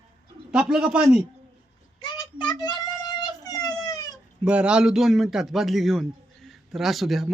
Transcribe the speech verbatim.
तापलं का पाणी? बरं आलो दोन मिनिटात बादली घेऊन. तर असू द्या.